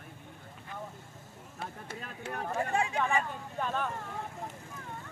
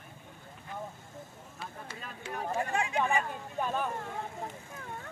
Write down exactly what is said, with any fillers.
झाला झाला